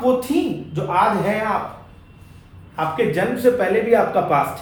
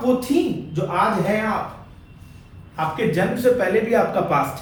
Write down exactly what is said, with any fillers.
वो थी जो आज है आप, आपके जन्म से पहले भी आपका पास्ट